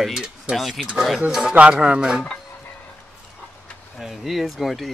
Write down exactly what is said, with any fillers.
Eat it. So I only keep the bread. This is Scott Herman, and he is going to eat.